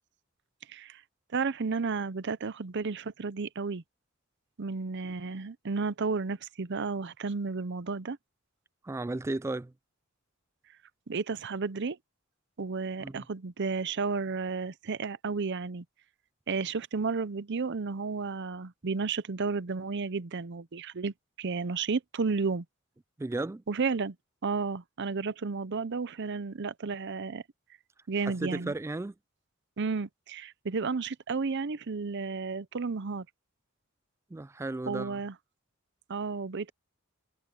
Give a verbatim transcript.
تعرف ان انا بدأت اخد بالي الفترة دي قوي من آه، ان انا اطور نفسي بقى واهتم بالموضوع ده. آه، عملت ايه طيب؟ بقيت اصحى بدري مم. واخد شاور آه، ساقع قوي يعني. آه، شفت مرة فيديو ان هو بينشط الدورة الدموية جدا وبيخليك آه، نشيط طول اليوم. بجد؟ وفعلا اه انا جربت الموضوع ده وفعلا لا طلع آه، جامد حسيت يعني. الفرق يعني؟ امم بتبقى نشيط قوي يعني في ال- طول النهار. ده حلو ده. و اه وبقيت